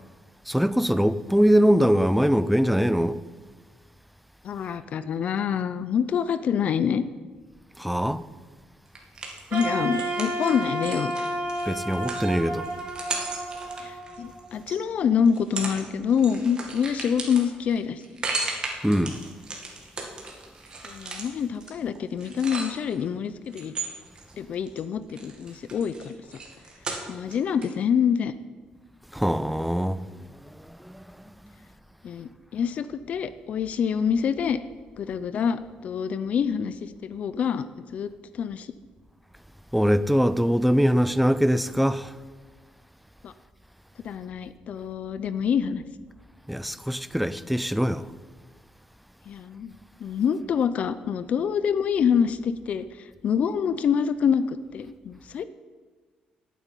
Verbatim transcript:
それこそ六本木で飲んだんが甘いもん食えんじゃねえの？バカだな。本当分かってないね。はあ？いや、怒んないでよ。別に怒ってねえけど。あっちの方で飲むこともあるけど、これ仕事の付き合いだし。うん。あの辺高いだけで見た目おしゃれに盛り付けていればいいって思ってるお店多いからさ。味なんて全然。はあ。安くて美味しいお店でぐだぐだどうでもいい話してる方がずっと楽しい。俺とはどうでもいい話なわけですか。そう、くだらないどうでもいい話。いや、少しくらい否定しろよ。いや、もうほんとバカ。もうどうでもいい話してきて無言も気まずくなくって、もう最